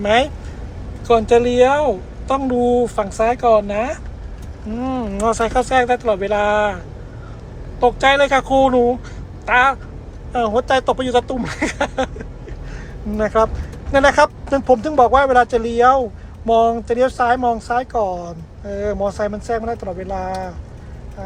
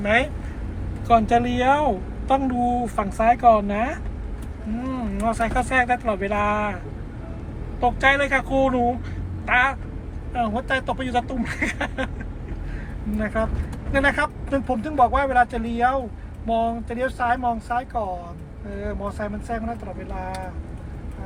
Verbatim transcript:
ไหมก่อนจะเลี้ยวต้องดูฝั่งซ้ายก่อนนะอืมมอเตอร์ไซค์เข้าแทรกได้ตลอดเวลาตกใจเลยค่ะครูหนูตาเออหัวใจตกไปอยู่ตะตุ่มนะครับนั่นนะครับผมถึงบอกว่าเวลาจะเลี้ยวมองจะเลี้ยวซ้ายมองซ้ายก่อนเออมอเตอร์ไซค์มันแทรกไม่ได้ตลอดเวลา